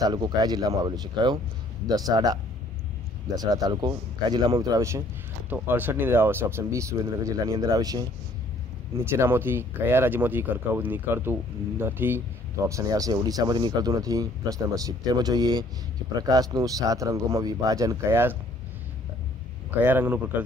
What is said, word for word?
તાલુકો કયા જિલ્લામાં આવેલો છે? કયો? દસાડા. દસાડા તાલુકો કયા જિલ્લામાં મિત્રો આવે છે? તો અડસઠની અંદર આવશે ઓપ્શન બી, સુરેન્દ્રનગર જિલ્લાની અંદર આવે છે. નીચેનામાંથી કયા રાજ્યમાંથી કર્કવૃત નીકળતું નથી? તો ઓપ્શન એ આવશે ઓડિશામાંથી નીકળતું નથી. પ્રશ્ન નંબર સિત્તેરમાં જોઈએ કે પ્રકાશનું સાત રંગોમાં વિભાજન કયા કયા રંગનું પ્રકાર